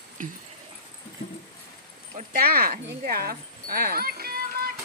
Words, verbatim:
Ota, hingga. Ah.